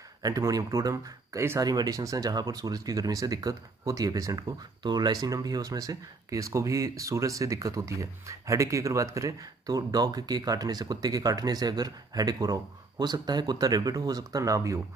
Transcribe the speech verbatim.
Antimonium क्लोडम, कई सारी medicine हैं जहाँ पर सूरज की गर्मी से दिक्कत होती है पेशेंट को। तो लाइसिनम भी है उसमें से कि इसको भी सूरज से दिक्कत होती है। हेडेक की अगर बात करें तो डॉग के काटने से, कुत्ते के काटने से अगर हेडेक हो रहा हो हो सकता है कुत्ता रेबिड हो, हो सकता ना भी हो।